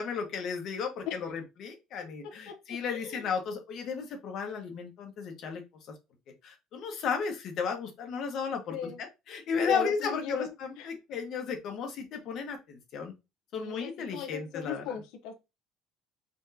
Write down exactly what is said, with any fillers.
lo que les digo, porque lo replican y sí le dicen a otros: "Oye, debes de probar el alimento antes de echarle cosas, porque tú no sabes si te va a gustar, ¿no le has dado la Sí, oportunidad?". Y me da claro, risa porque, pues, señor. están pequeños, de cómo sí te ponen atención. Son muy Sí, así como que inteligentes, son la verdad. esponjitas.